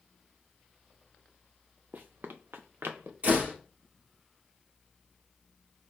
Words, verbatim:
(no speech)